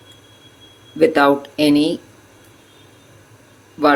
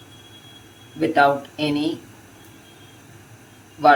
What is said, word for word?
without any